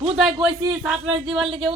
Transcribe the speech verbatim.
તું তাই কইছিস সারপ্রাইজ দিবার লাগে